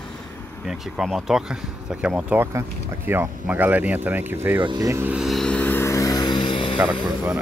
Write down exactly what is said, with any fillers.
Vim aqui com a motoca, essa aqui é a motoca. Aqui ó, uma galerinha também que veio aqui. O cara curvando.